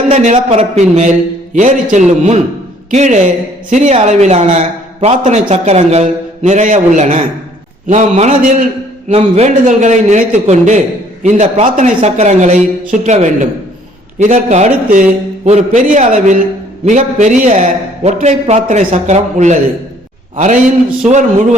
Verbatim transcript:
அந்த நிலப்பரப்பின் மேல் ஏறி செல்லும் முன் கீழே சிறிய அளவிலான பிரார்த்தனை சக்கரங்கள் நிறைய உள்ளன. நம் மனதில் நம் வேண்டுதல்களை நினைத்து கொண்டு இந்த பிரார்த்தனை சக்கரங்களை சுற்ற வேண்டும். இதற்கு அடுத்து ஒரு பெரிய அளவில் மிக பெரிய ஒற்றை பிரார்த்தனை சக்கரம் உள்ளது. அறையின் சுவர் முழுவதும்